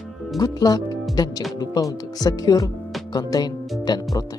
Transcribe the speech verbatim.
Good luck dan jangan lupa untuk secure, contain, dan protect.